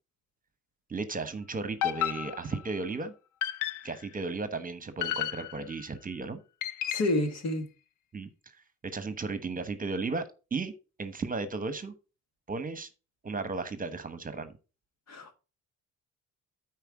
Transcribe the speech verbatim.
Le echas un chorrito de aceite de oliva, que aceite de oliva también se puede encontrar por allí sencillo, ¿no? Sí, sí. Mm. Le echas un chorritín de aceite de oliva y encima de todo eso pones unas rodajitas de jamón serrano.